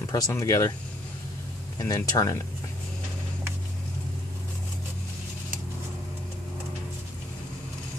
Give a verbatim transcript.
and pressing them together, and then turning it.